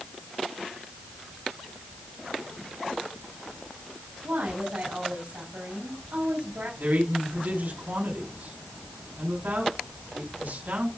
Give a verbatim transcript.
Why was I always suffering, always breathless? They're eaten in prodigious quantities, and without, astounding,